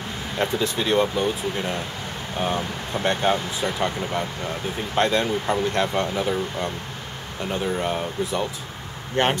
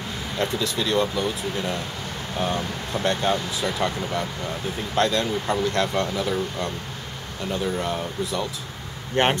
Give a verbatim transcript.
after this video uploads, we're going to um, come back out and start talking about uh, the things. By then, we probably have uh, another um, another uh, result. Yeah, I'm